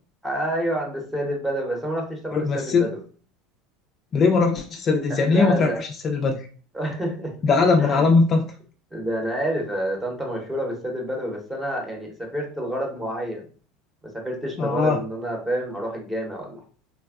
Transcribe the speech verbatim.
ايوه عند السيد البدوي، بس انا ما رحتش طبعا السيد بس البدوي. ليه ما رحتش السد يعني ليه ما لا تروحش لا. السد البدوي؟ ده علم من اعلام طنطا. ده انا عارف آه، طنطا مشهوره بالسيد البدوي، بس انا يعني سافرت لغرض معين، ما سافرتش لغرض اه ان انا فاهم اروح الجامع ولا.